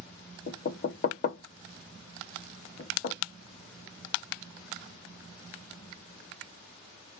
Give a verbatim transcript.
(no speech)